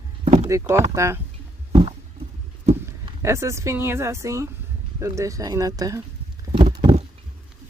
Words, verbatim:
de cortar. Essas fininhas assim, eu deixo aí na terra.